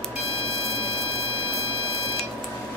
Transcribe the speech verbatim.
(no speech)